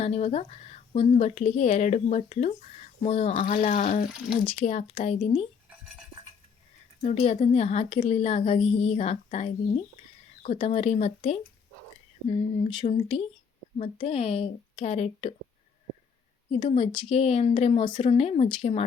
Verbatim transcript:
ನಾನಿವಾಗ ಒಂದು ಬಟ್ಲಿಗೆ ಎರಡು ಬಟ್ಲು ಮೊ ಹಾಲ ಮಜ್ಜಿಗೆ ಹಾಕ್ತಾಯಿದ್ದೀನಿ ನೋಡಿ. ಅದನ್ನೇ ಹಾಕಿರಲಿಲ್ಲ, ಹಾಗಾಗಿ ಈಗ ಹಾಕ್ತಾಯಿದ್ದೀನಿ. ಕೊತ್ತಂಬರಿ ಮತ್ತು ಶುಂಠಿ ಮತ್ತು ಕ್ಯಾರೆಟು. ಇದು ಮಜ್ಜಿಗೆ ಅಂದರೆ ಮೊಸರನ್ನೇ ಮಜ್ಜಿಗೆ ಮಾಡಿ